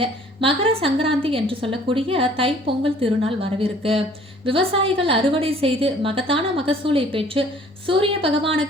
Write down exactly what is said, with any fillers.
மகர சங்கராந்தி என்று சொல்லக்கூடிய தைப்பொங்கல் திருநாள் வரவிருக்கு. விவசாயிகள் அறுவடை செய்து மகத்தான மகசூலை பெற்று சூரிய பகவானுக்கு